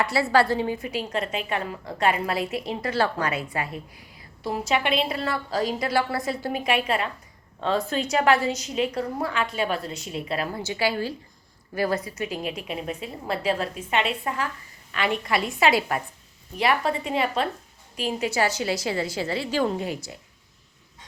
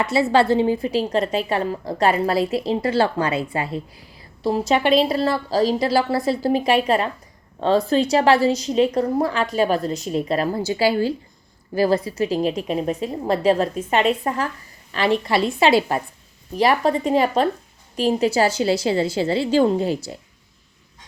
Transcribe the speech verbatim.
आतल्याच बाजूने मी फिटिंग करत आहे कारण कारण मला इथे इंटरलॉक मारायचं आहे. तुमच्याकडे इंटरलॉक इंटरलॉक नसेल तुम्ही काय करा, सुईच्या बाजूने शिलाई करून मग आतल्या बाजूला शिलाई करा, म्हणजे काय होईल व्यवस्थित फिटिंग या ठिकाणी बसेल. मध्यवर्ती साडेसहा आणि खाली साडेपाच या पद्धतीने आपण तीन ते चार शिलाई शेजारी शेजारी देऊन घ्यायची आहे.